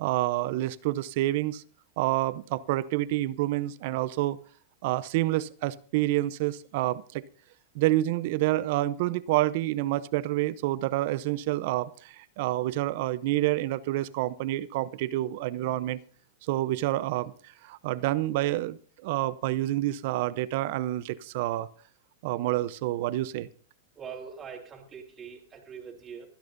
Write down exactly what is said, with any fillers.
uh, leads to the savings uh, of productivity improvements, and also uh, seamless experiences. Uh, like they're using the, they're uh, improving the quality in a much better way, so that are essential, uh, uh, which are uh, needed in our today's company competitive environment, so which are uh, uh, done by uh, uh, by using these uh, data analytics uh, uh, models. So what do you say? Well, I completely agree with you.